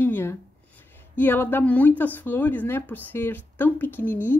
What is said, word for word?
E ela dá muitas flores, né, por ser tão pequenininha.